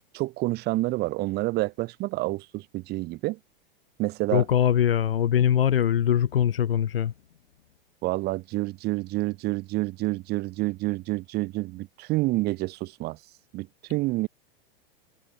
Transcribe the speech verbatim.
çok konuşanları var. Onlara da yaklaşma da Ağustos böceği gibi. Yok Mesela abi ya. O benim var ya öldürür konuşa konuşa. valla cır cır cır cır cır cır cır cır cır cır cır cır bütün gece susmaz. Bütün